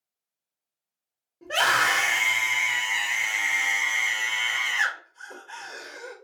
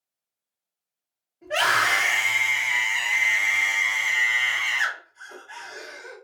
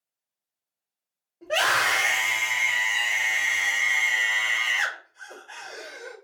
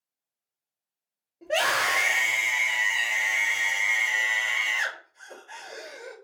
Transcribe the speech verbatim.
(no speech)